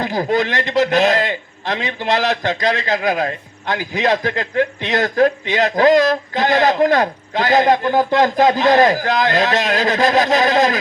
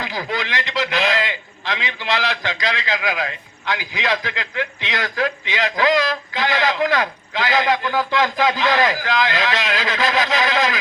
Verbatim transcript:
बोलण्याची पद्धत आहे. आम्ही तुम्हाला सहकार्य करणार आहे आणि हे असं करतं ते असं ते असं हो काय दाखवणार काय दाखवणार तो आमचा अधिकार आहे.